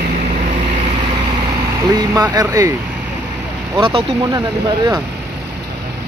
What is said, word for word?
lima R E. Ora tau tumonan lima R E ya.